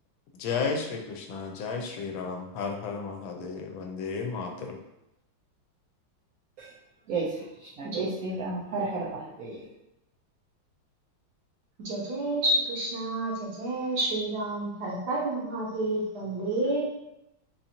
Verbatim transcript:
जय श्री कृष्ण, जय श्री राम, हर हर महादेव, वंदे मातरम। जय श्री कृष्ण, जय श्री राम, हर हर महादेव। जय जय श्री कृष्ण, जय जय श्री राम, हर हर महादेव, वंदे